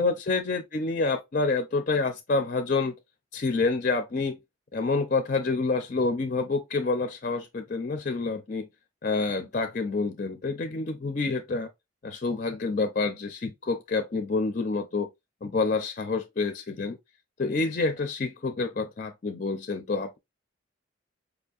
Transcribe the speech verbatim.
হচ্ছে যে তিনি আপনার এতটাই আস্থাভাজন ছিলেন যে আপনি এমন কথা যেগুলো আসলে অভিভাবককে বলার সাহস পেতেন না সেগুলো আপনি আহ, তাকে বলতেন। তো এটা কিন্তু খুবই একটা আহ, সৌভাগ্যের ব্যাপার যে শিক্ষককে আপনি বন্ধুর মতো বলার সাহস পেয়েছিলেন। তো এই যে একটা শিক্ষকের কথা আপনি বলছেন, তো